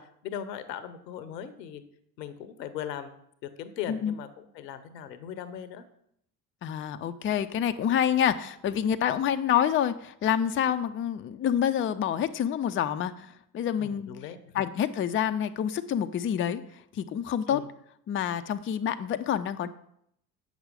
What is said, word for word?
biết đâu nó lại tạo ra một cơ hội mới thì mình cũng phải vừa làm việc kiếm tiền nhưng Ừm. mà cũng phải làm thế nào để nuôi đam mê nữa. À, ô kê, cái này cũng hay nha. Bởi vì người ta cũng hay nói rồi, làm sao mà, ừm, đừng bao giờ bỏ hết trứng vào một giỏ mà. Bây giờ Ừm, mình đúng đấy. dành hết thời gian hay công sức cho một cái gì đấy thì cũng không tốt, Ừm. mà trong khi bạn vẫn còn đang có